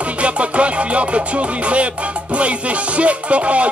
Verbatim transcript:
The upper crust, we offer truly live. Blazing shit for all